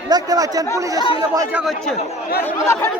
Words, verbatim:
দেখতে পাচ্ছেন পুলিশ এসে পয়সা করছে।